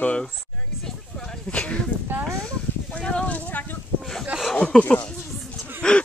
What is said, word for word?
Close. Are you